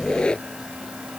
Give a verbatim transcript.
(no speech)